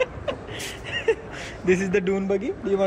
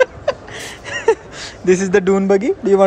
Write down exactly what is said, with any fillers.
This is the dune buggy. Do you want